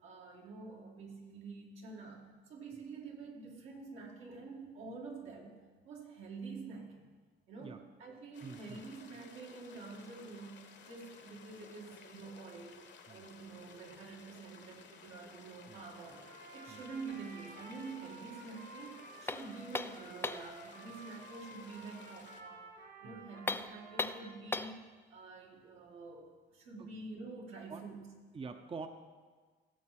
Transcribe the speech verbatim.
uh, you know, basically chana. So basically, they were different snacking, and all of them was healthy snacking. You know, Yeah. I feel healthy snacking in terms of meat, just because it is zero oil and you know like one hundred percent uh, you know palm oil. It shouldn't be the case. I mean, healthy snacking should be like granola. Healthy snacking should be like popcorn. You know, Hmm. healthy snacking should be uh, uh, should be you know dry Uh, fruits. yeah. Corn.